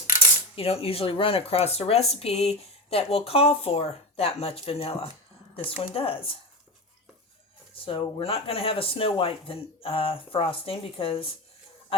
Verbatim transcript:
You don't usually run across a recipe that will call for that much vanilla. This one does. So we're not going to have a Snow White uh, frosting because